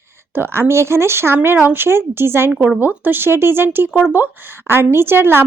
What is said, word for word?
তো আমি এখানে সামনের অংশে ডিজাইন করব, তো সে ডিজাইনটি করব আর নিচের লাম্বা